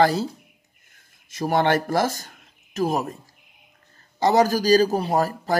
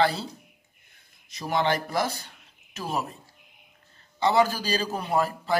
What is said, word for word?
I সমান I plus two হবে। আবার যদি এরকম হয় ফাইভ